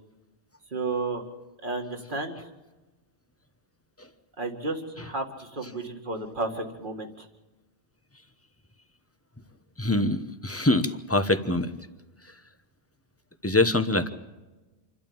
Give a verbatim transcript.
So I understand. I just have to stop waiting for the perfect moment. Perfect moment. Is there something like